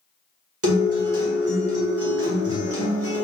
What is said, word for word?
(no speech)